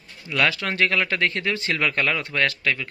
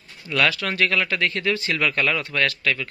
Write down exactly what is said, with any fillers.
last one যে কালারটা দেখিয়ে দেব সিলভার কালার অথবা অ্যাশ টাইপের